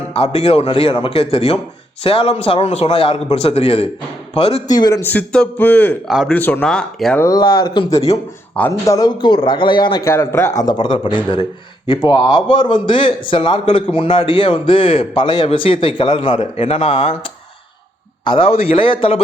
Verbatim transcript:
அப்படிங்கிற ஒரு நடிகர் நமக்கே தெரியும். சேலம் சரவணன் சொன்னால் யாருக்கும் பெருசாக தெரியாது. பருத்தி வீரன் சித்தப்பு அப்படின்னு சொன்னால் எல்லாருக்கும் தெரியும். அந்த அளவுக்கு ஒரு ரகலையான கேரக்டரை அந்த படத்தில் பண்ணியிருந்தார். இப்போது அவர் வந்து சில நாட்களுக்கு முன்னாடியே வந்து பழைய விஷயத்தை கிளறினார். என்னென்னா, அதாவது இளைய தளபதி